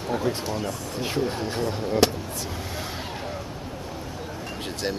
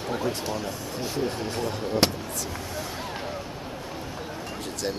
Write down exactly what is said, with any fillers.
我会装的，你说什么？我是真。